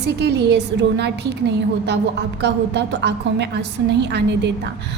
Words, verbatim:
किसी के लिए रोना ठीक नहीं होता, वो आपका होता तो आंखों में आंसू नहीं आने देता।